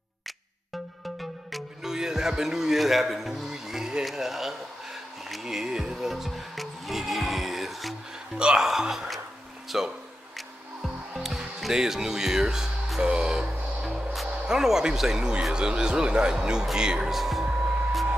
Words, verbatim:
Happy New Year, Happy New Year, Happy New Year. Yes, yes. Ah. So, today is New Year's. Uh, I don't know why people say New Year's. It's really not New Year's.